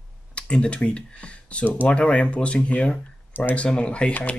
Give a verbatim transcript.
in the tweet. So whatever I am posting here, for example, I have